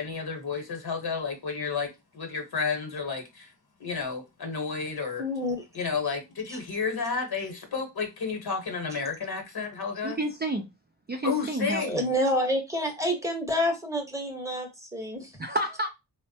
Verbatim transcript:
Any other voices, Helga? Like when you're like with your friends or like, you know, annoyed or, mm. you know, like, did you hear that? They spoke, like, can you talk in an American accent, Helga? You can sing. You can oh, sing. sing. No, I can't. I can definitely not sing.